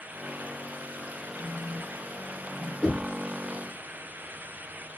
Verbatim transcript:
(no speech)